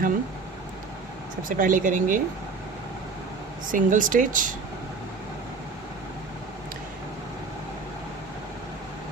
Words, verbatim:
हम सबसे पहले करेंगे सिंगल स्टिच,